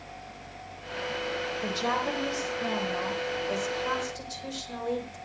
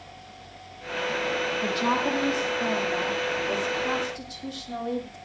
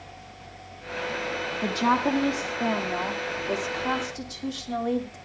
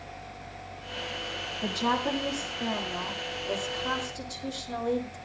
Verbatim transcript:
The Japanese format was constitutionally